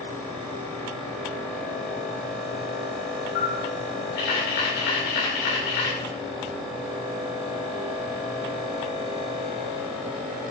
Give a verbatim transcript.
(no speech)